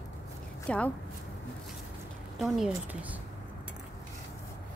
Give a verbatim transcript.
Ciao. Don't use this.